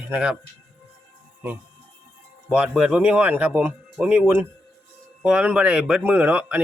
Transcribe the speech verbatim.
นะครับนี่บอดเบิดบ่มีห้อนครับผมบ่มีอุ่นเพราะว่ามันบ่ได้เบิดมือเนาะอัน